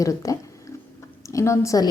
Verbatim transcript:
ಇರುತ್ತೆ. ಇನ್ನೊಂದು ಸಲ